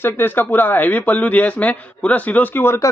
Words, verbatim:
सकते हैं इसका पूरा हैवी पल्लू दिया है, इसमें पूरा सिरोस्की वर्क का